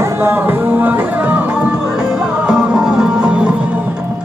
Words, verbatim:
अल्लाहु